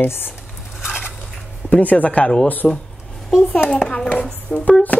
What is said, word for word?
Princesa Caroço. Princesa Caroço. Por quê?